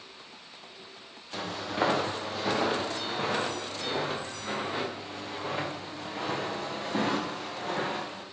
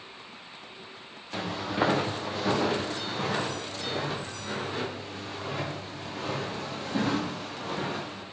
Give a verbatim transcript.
(no speech)